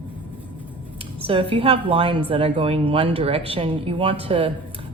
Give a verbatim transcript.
So if you have lines that are going one direction, you want to